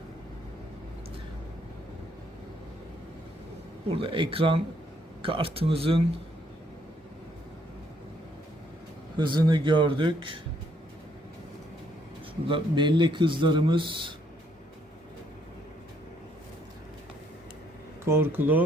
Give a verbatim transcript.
Burada ekran kartımızın hızını gördük. Şurada bellek hızlarımız. Core Clock.